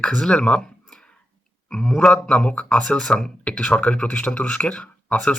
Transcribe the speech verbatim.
কızıl elma Murad নামক Aselsan একটি সরকারি প্রতিষ্ঠান তুরস্কের। আসেলসান